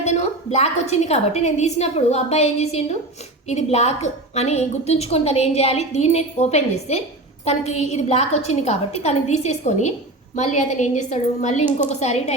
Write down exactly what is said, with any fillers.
నేను బ్లాక్ వచ్చింది కాబట్టి నేను తీసినప్పుడు అబ్బాయి ఏం చేసిండు, ఇది బ్లాక్ అని గుర్తుంచుకొని తను ఏం చేయాలి, దీన్ని ఓపెన్ చేస్తే తనకి ఇది బ్లాక్ వచ్చింది కాబట్టి తనకి తీసేసుకొని మళ్ళీ అతను ఏం చేస్తాడు, మళ్ళీ ఇంకొకసారి